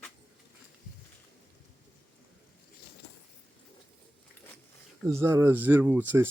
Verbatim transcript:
Зараз зірву цей